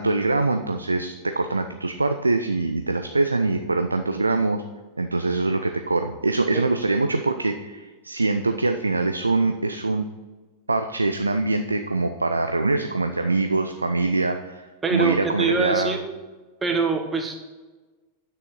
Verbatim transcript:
el gramo, entonces te cortan a ti tus partes y, y te las pesan y fueron tantos gramos, entonces eso es lo que te cobran. Eso, eso me gustaría mucho porque siento que al final es un, es un parche, es un ambiente como para reunirse, como entre amigos, familia, como Pero, ir a ¿qué te comer iba a allá. decir? Pero, pues,